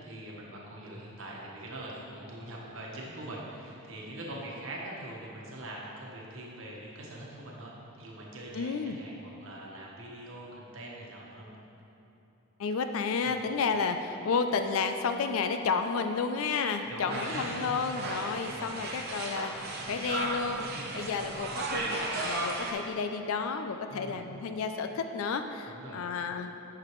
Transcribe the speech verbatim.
thì mình vẫn còn giữ hiện tại, tại vì cái đó là cái nguồn thu nhập, ờ, chính của mình. Thì những cái công việc khác á, thường thì mình sẽ làm những công việc thiên về những cái sở thích của mình thôi, ví dụ mà chơi nhạc chẳng Ừm. hạn, hoặc là làm video content này nọ. Ừ. Hay quá ta! Tính ra là vô tình là xong cái nghề nó chọn mình luôn á, Đúng chọn bản rồi. thân hơn, rồi xong rồi cái đầu là phải reng luôn. Bây giờ là vừa có thu nhập, mà vừa có thể đi đây đi đó, vừa có thể làm tham gia sở thích nữa. Đúng rồi. À.